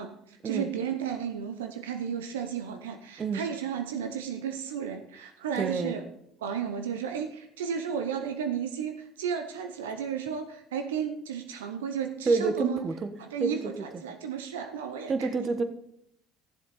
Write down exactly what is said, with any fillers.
就是别嗯。人带那羽绒服就看起来又帅气又好看，她一嗯。穿上去呢就是一个素人。后来是对。网友们就说：“哎，这就是我要的一个明星，就要穿起来就是说，哎，跟就是常规就直对对，生活中跟普通把这衣服对对对对对。穿起来这么帅，那我也对对对对对。